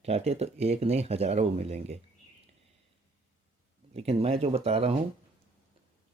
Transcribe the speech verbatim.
काटे तो एक नहीं हज़ारों मिलेंगे। लेकिन मैं जो बता रहा हूँ